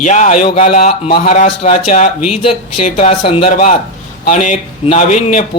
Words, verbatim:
या आयोगाला महाराष्ट्राच्या वीज क्षेत्रासंदर्भात अनेक नाविन्यपूर्ण